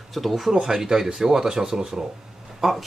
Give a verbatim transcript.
ちょっとお風呂入りたいですよ、私はそろそろ。あ、